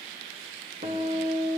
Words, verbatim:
(no speech)